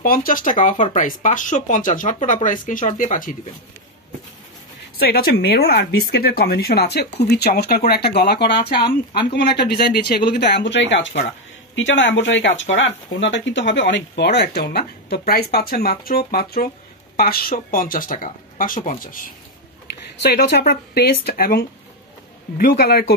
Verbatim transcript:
পঞ্চাশ টাকা offer price, পাঁচশো পঞ্চাশ। ঝটপট আপনারা স্ক্রিনশট দিয়ে পাঠিয়ে দিবেন। সো এটা হচ্ছে মেরুন আর বিস্কেটের কম্বিনেশন আছে, খুবই চমৎকার করে একটা গলা করা আছে, আনকমন একটা ডিজাইন দিয়েছে। এগুলো কিন্তু এমব্রয়ডারি কাজ করা, পিটানো এমব্রয়ডারি কাজ করা। আর ওনাটা কিন্তু হবে অনেক বড় একটা ওনা। তো প্রাইস পাচ্ছেন মাত্র মাত্র পাঁচশো পঞ্চাশ টাকা, পাঁচশো পঞ্চাশ। সো এটা হচ্ছে আপনার পেস্ট এবং ব্লু কালারের